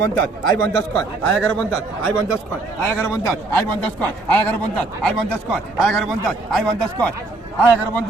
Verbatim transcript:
পঞ্চাশ আই পঞ্চাশ কয় আই এগারো পঞ্চাশ আই পঞ্চাশ কয় আই এগারো পঞ্চাশ আই পঞ্চাশ কয় আই এগারো পঞ্চাশ আই পঞ্চাশ কয় আই এগারো পঞ্চাশ আই পঞ্চাশ কয় আই এগারো পঞ্চাশ